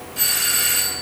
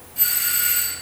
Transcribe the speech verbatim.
(no speech)